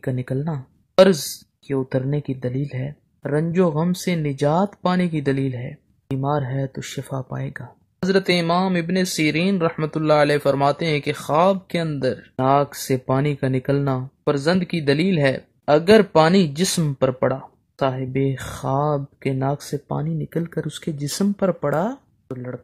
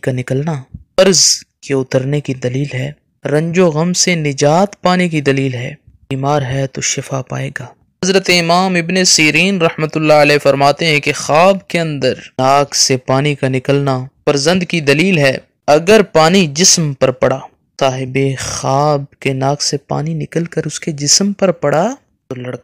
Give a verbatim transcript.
का निकलना कर्ज के उतरने की दलील है, रंजो गम से निजात पाने की दलील है, बीमार है तो शिफा पाएगा। हजरत इमाम इब्न सीरीन रहमतुल्लाह अलैह फरमाते हैं कि ख्वाब के अंदर नाक से पानी का निकलना फर्जंद की दलील है। अगर पानी जिस्म पर पड़ा, साहिबे ख्वाब के नाक से पानी निकल कर उसके जिस्म पर पड़ा तो लड़का